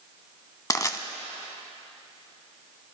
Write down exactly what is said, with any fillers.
(no speech)